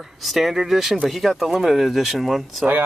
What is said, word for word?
standard edition, but he got the limited edition one. So.